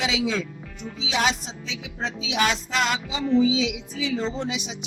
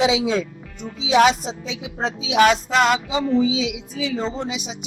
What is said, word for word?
करेंगे। क्योंकि आज सत्य के प्रति आस्था कम हुई है, इसलिए लोगों ने सच्चे